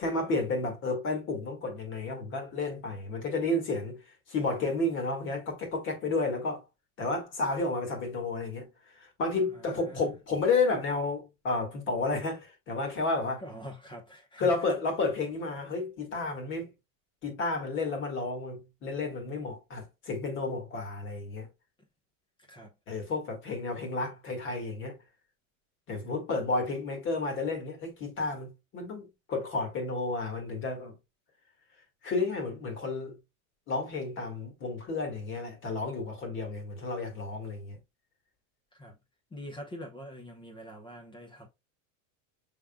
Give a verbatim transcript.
แค่มาเปลี่ยนเป็นแบบเออแป้นปุ่มต้องกดยังไงครับผมก็เล่นไปมันก็จะได้ยินเสียงคีย์บอร์ดเกมมิ่งอะเนาะแกก็แก๊กก็แก๊กไปด้วยแล้วก็แต่ว่าซาวด์ที่ออกมาเป็นซาวด์เปียโนอะไรอย่างเงี้ยบางทีแต่ผมผมผมไม่ได้แบบแนวเอ่อคุณโตอะไรนะแต่ว่าแค่ว่าแบบว่าอ๋อครับคือเราเปิดเราเปิดเพลงนี้มาเฮ้ยกีตาร์มันไม่กีตาร์มันเล่นแล้วมันร้องมันเล่นเล่นมันไม่เหมาะอัดเสียงเปียโนเหมาะกว่าอะไรอย่างเงี้ยครับเออพวกแบบเพลงแนวเพลงรักไทยๆอย่างเงี้ยอย่างสมมติเปิดบอยพิกเมเกอร์มาจะเล่นอย่างเงี้ยเฮ้ยกีตาร์มันมันต้องกดคอร์ดเปียโนอ่ะมันถึงจะแบบคือง่ายๆเหมือนเหมือนคนร้องเพลงตามวงเพื่อนอย่างเงี้ยแหละแต่ร้องอยู่กับคนเดียวไงเหมือนถ้าเราอยากร้องอะไรเงี้ยครับดีครับที่แบบว่าเออยังมีเวลาว่างได้ท